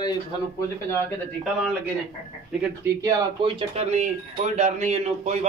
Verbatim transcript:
ਸਾਨੂੰ ਕੁਝ ਕਜਾ ਕੇ ਤਾਂ ਟੀਕਾ ਲਾਉਣ ਲੱਗੇ ਨੇ, ਲੇਕਿਨ ਟੀਕੇ ਵਾਲਾ ਕੋਈ ਚੱਕਰ ਨਹੀਂ, ਕੋਈ ਡਰ ਨਹੀਂ ਇਹਨੂੰ, ਕੋਈ